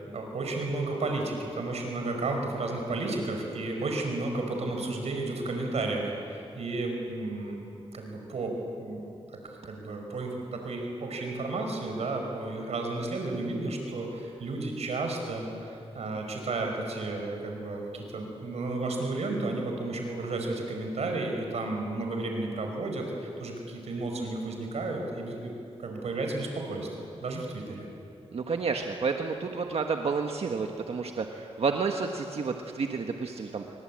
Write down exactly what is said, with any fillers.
Очень много политики, там очень много аккаунтов разных политиков, и очень много потом обсуждений идет в комментариях. И как бы по, как, как бы, по такой общей информации, да, по разным исследованиям видно, что люди часто, э, читая эти как бы, какие-то новостную ленту, они потом еще погружаются в эти комментарии, и там много времени проводят, тоже какие-то эмоции у них возникают, и как бы, появляется беспокойство, даже в Твиттере. Ну, конечно, поэтому тут вот надо балансировать, потому что в одной соцсети, вот в Твиттере, допустим, там